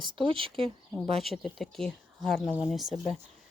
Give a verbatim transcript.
листочки. Бачите, такі гарно вони себе